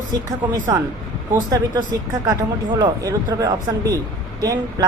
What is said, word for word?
শিক্ষা কমিশন প্রস্তাবিত শিক্ষা কাঠামোটি হলো, এর উত্তর হবে অপশান বি টেন প্লাস